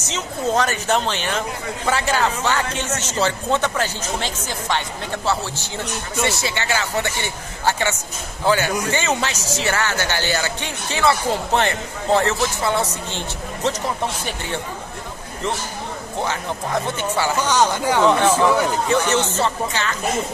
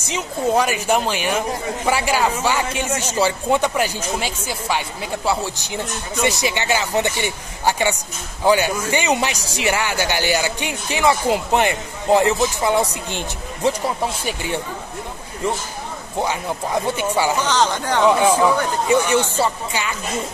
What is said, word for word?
cinco horas da manhã pra gravar aqueles stories. Conta pra gente como é que você faz, como é que é a tua rotina, você chegar gravando aquele, aquelas... Olha, veio mais tirada, galera. Quem, quem não acompanha, ó, eu vou te falar o seguinte, vou te contar um segredo. Eu... Pô, não, pô, eu vou ter que falar. Fala, né? Ó, ó, ó, eu, eu só cago